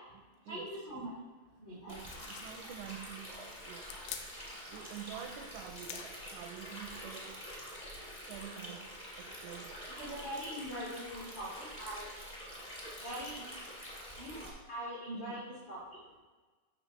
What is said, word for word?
Thank you so much. Thank you. Thank you, Nancy. Yes. We enjoyed the travel, uh, traveling so so nice. It's like It is a very interesting topic. I very, you know, I enjoy this topic.